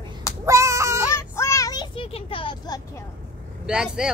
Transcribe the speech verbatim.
Or, or at least you can throw a blood kill. Blood still.